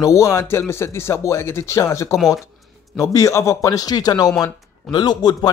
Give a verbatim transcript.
No one tell me say this a boy I get a chance to come out. No be up on the street now, man. No look good.